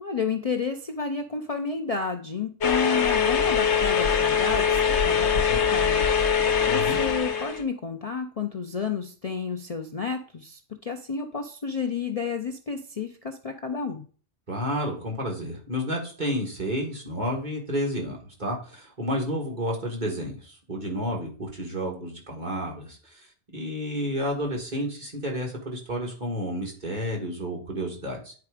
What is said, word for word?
Olha, o interesse varia conforme a idade, então é bom adaptar as atividades para cada faixa etária. Você pode me contar quantos anos têm os seus netos? Porque assim eu posso sugerir ideias específicas para cada um. Claro, com prazer. Meus netos têm seis, nove e treze anos, tá? O mais novo gosta de desenhos. O de nove curte jogos de palavras. E a adolescente se interessa por histórias como mistérios ou curiosidades.